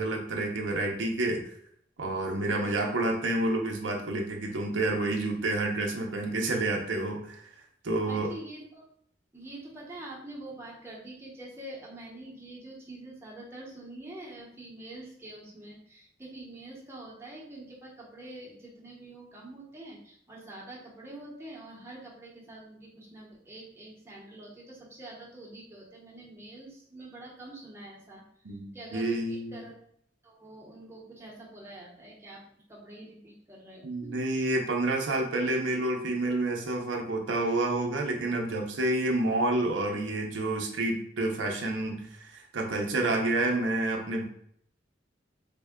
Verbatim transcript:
अलग तरह के वैरायटी के, और मेरा मजाक उड़ाते हैं वो लोग इस बात को लेके कि तुम तो यार वही जूते हर ड्रेस में पहन के चले आते हो। तो वैसे ये तो ये तो पता है, आपने वो बात कर दी कि जैसे अब मैंने ये जो चीजें ज्यादातर सुनी है फीमेल्स के उसमें, कि फीमेल्स का होता है कि उनके पास कपड़े जितने भी हो कम होते हैं और ज्यादा कपड़े होते हैं, और हर कपड़े के साथ उनकी कुछ ना कुछ एक एक सैंडल होती है, तो सबसे ज्यादा तो उन्हीं पे होते हैं। मैंने मेल्स में बड़ा कम सुना है ऐसा कि अगर रिपीट कर ये रहे तो वो उनको कुछ ऐसा बोला जाता है कि आप कपड़े ही रिपीट कर रहे हो। नहीं, ये पंद्रह साल पहले मेल और फीमेल में ऐसा फर्क होता हुआ होगा, लेकिन अब जब से ये मॉल और ये जो स्ट्रीट फैशन का कल्चर आ गया है, मैं अपने